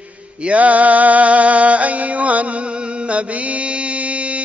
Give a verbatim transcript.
يا أيها النبي